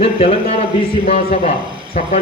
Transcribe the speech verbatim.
Telangana BC Mahasabha